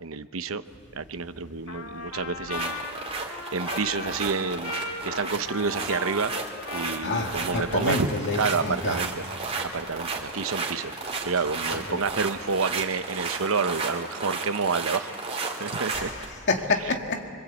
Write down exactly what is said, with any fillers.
en el piso. Aquí nosotros vivimos muchas veces en, en pisos así en, que están construidos hacia arriba y ah, como me pongan, claro, apartamentos, apartamentos, aquí son pisos. Cuidado, como me ponga a hacer un fuego aquí en el, en el suelo, a lo, a lo mejor quemo al de abajo.